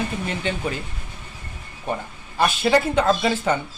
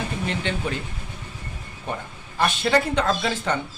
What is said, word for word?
Maintain করে করা। আর সেটা কিন্তু আফগানিস্তান